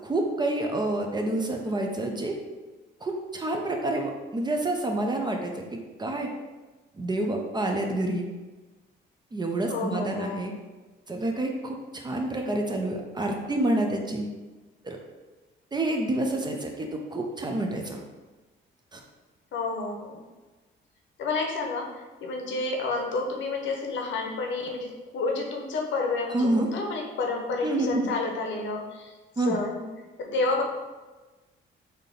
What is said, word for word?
खूप काही अ, त्या दिवसात व्हायचं जे खूप छान प्रकारे म्हणजे असं समाधान वाटायचं, की काय देव बाप्पा आलेत घरी. एवढं हो, हो, समाधान हो. आहे. सगळं काही खूप छान प्रकारे चालू आहे. आरती म्हणा त्याची. तर ते एक दिवस असायचा, की तो खूप छान वाटायचा. हो, हो, हो. तर मला एक सांगा, की म्हणजे अ, तो तुम्ही म्हणजे असं लहानपणी म्हणजे पु- म्हणजे तुमचं पर्व आहे हां, म्हणजे हां. होतं ना आपण एक हं, हं, परंपरेनुसार हं. चालत आलेलं हां. सण. तर तेव्हा